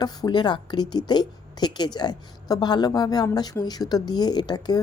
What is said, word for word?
একটা ফুলের আকৃতিতেই থেকে যায়। তো ভালোভাবে আমরা সুঁই সুতো দিয়ে এটাকে